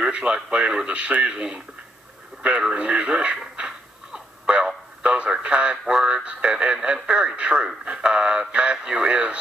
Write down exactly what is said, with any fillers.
It's like playing with a seasoned veteran musician. Well, those are kind words and, and, and very true. Uh, Matthew is